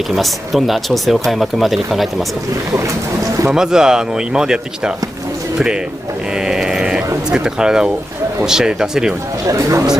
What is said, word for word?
いきます。どんな調整を開幕までに考えてますか？まあ、まずはあの今までやってきたプレー、えー、作った体をこう試合で出せるように、そ